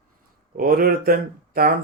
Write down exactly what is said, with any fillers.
ഓരോരുത്തൻ താൻ